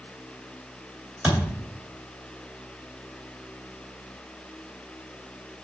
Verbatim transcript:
(no speech)